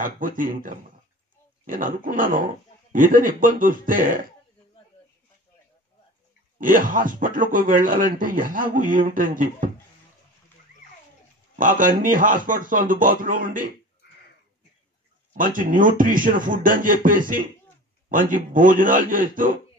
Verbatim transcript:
కాకపోతే ఏంటమ్మా, నేను అనుకున్నాను ఏదైనా ఇబ్బంది వస్తే ఏ హాస్పిటల్కు వెళ్ళాలంటే ఎలాగూ ఏమిటని చెప్పి మాకు అన్ని హాస్పిటల్స్ అందుబాటులో ఉండి మంచి న్యూట్రిషన్ ఫుడ్ అని చెప్పేసి మంచి భోజనాలు చేస్తూ